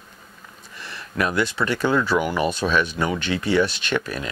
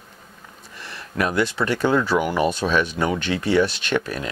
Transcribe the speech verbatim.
Now this particular drone also has no G P S chip in it.